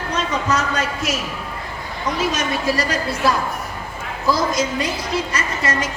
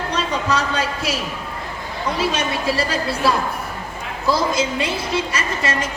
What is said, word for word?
Point for Pathlight came only when we delivered results, both in mainstream academic